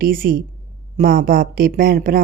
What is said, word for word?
ਛੁੱਟੀ ਸੀ। ਮਾਂ ਬਾਪ ਤੇ ਭੈਣ ਭਰਾ